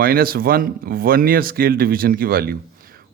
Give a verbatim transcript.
Minus one vernier scale division की value.